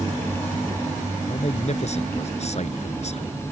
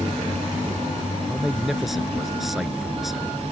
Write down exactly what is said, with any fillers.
How magnificent was the sight from the summit!